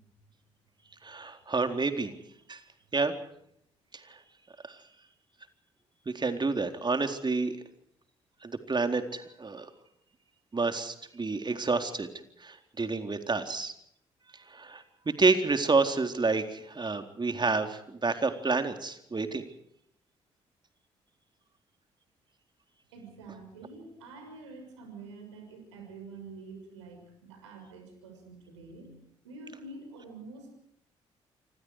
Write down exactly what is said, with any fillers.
Or maybe, yeah, we can do that. Honestly, the planet uh, must be exhausted dealing with us. We take resources like uh, we have backup planets waiting. Exactly. I read somewhere that if everyone lived like the average person today, we would need almost